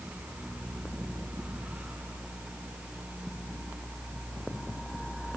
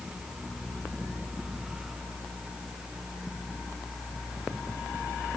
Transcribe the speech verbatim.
(no speech)